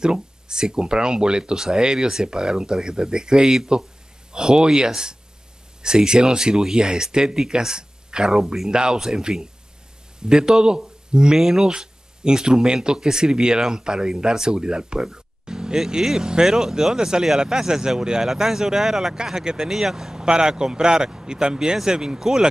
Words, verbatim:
se compraron boletos aéreos, se pagaron tarjetas de crédito, joyas, se hicieron cirugías estéticas, carros blindados, en fin. De todo, menos instrumentos que sirvieran para brindar seguridad al pueblo. Y, y, pero, ¿de dónde salía la tasa de seguridad? La tasa de seguridad era la caja que tenían para comprar y también se vincula